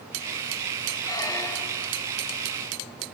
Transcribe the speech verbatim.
(no speech)